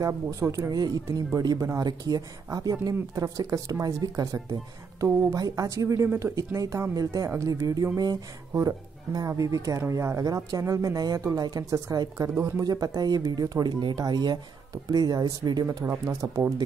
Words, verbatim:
आप सोच रहे हो ये इतनी बड़ी बना रखी है, आप ये अपनी तरफ से कस्टमाइज़ भी कर सकते हैं। तो भाई आज की वीडियो में तो इतना ही था, मिलते हैं अगली वीडियो में। और मैं अभी भी कह रहा हूँ यार, अगर आप चैनल में नए हैं तो लाइक एंड सब्सक्राइब कर दो। और मुझे पता है ये वीडियो थोड़ी लेट आ रही है, तो प्लीज़ यार इस वीडियो में थोड़ा अपना सपोर्ट